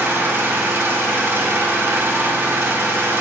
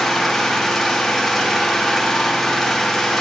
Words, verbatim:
(no speech)